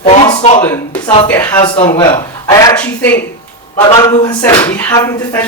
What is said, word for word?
For Scotland, Southgate has done well. I actually think, like Liverpool has said, we haven't defended